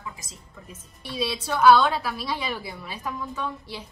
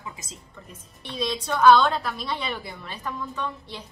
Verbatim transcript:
porque sí. Porque sí. Y de hecho ahora también hay algo que me molesta un montón y es